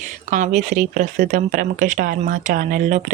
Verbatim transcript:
కావ్యశ్రీ ప్రస్తుతం ప్రముఖ స్టార్ మా ఛానల్లో